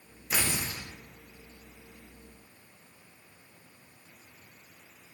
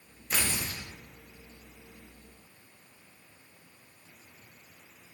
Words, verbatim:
(no speech)